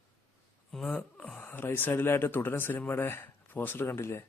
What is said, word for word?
അങ്ങ് റൈറ്റ് സൈഡിലായിട്ട് തുടരും സിനിമയുടെ പോസ്റ്റർ കണ്ടില്ലേ?